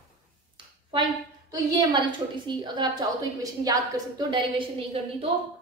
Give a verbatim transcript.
Fine. तो ये हमारी छोटी सी, अगर आप चाहो तो इक्वेशन याद कर सकते हो, डेरिवेशन नहीं करनी तो